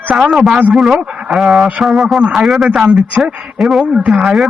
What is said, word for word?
চালানো বাসগুলো সর্বক্ষণ হাইওয়েতে টান দিচ্ছে এবং হাইওয়ে